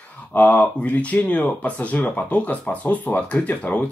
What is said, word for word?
Увеличению пассажиропотока способствовало открытие второго